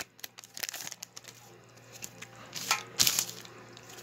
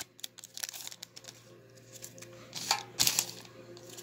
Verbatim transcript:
(no speech)